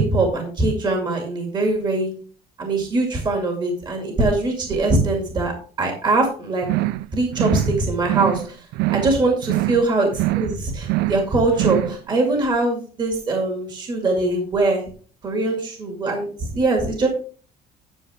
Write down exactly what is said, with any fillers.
K-pop and K-drama in a very, very I'm a huge fan of it, and it has reached the extent that I have like three chopsticks in my house. I just want to feel how it is, their culture. I even have this um shoe that they wear, Korean shoe, and yes, it's just